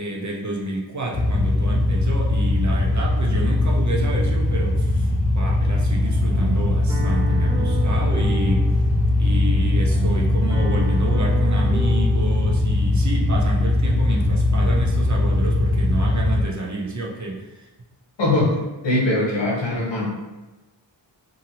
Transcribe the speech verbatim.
del dos mil cuatro, cuando todo empezó, y la verdad pues yo nunca jugué esa versión, pero bah, la estoy disfrutando bastante, me ha gustado y, y estoy como volviendo a jugar con amigos y sí, pasando el tiempo mientras pasan estos agoteros porque no da ganas de salir, ¿sí o qué? Ey, pero qué bacano, hermano.